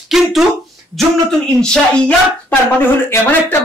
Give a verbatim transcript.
কিন্তু জুমলাতুন ইনশাইয়া তার মানে হলো এমন একটা